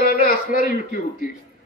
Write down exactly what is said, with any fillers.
असणारी युती होती.